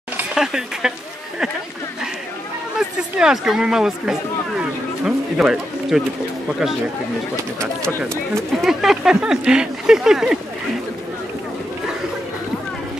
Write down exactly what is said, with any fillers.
Она стесняшка, мы мало с кем спілкуємося. Ну, и давай, тёте, покажи, как ты умеешь посмехаться. Покажи.